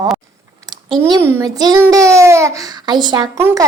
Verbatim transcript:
ഇനി ഉമ്മച്ചിണ്ട് ഐഷാക്കും